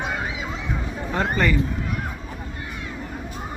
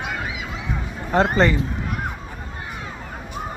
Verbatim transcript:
Airplane.